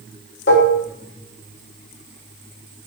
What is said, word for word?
(no speech)